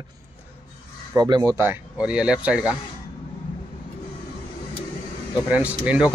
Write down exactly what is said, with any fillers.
Problem होता है। और ये लेफ्ट साइड का, तो फ्रेंड्स विंडो